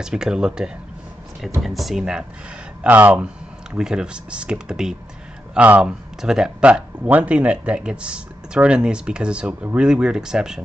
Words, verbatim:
We could have looked at it and seen that. Um, we could have skipped the beat. Um, stuff like that. But one thing that, that gets thrown in these, because it's a, a really weird exception,